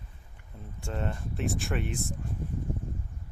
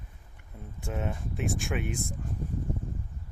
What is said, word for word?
And uh, these trees